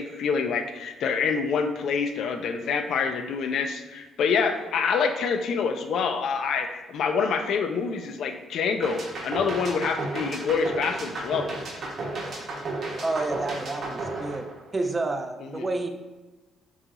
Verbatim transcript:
feeling like they're in one place. The, the vampires are doing this. But yeah, I, I like Tarantino as well. Uh, I my one of my favorite movies is like Django. Another one would have to be Inglourious Basterds as well. Oh yeah, that, that one's good. His uh, mm-hmm. the way he